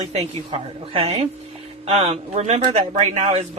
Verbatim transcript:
thank you card, okay? Um, remember that right now is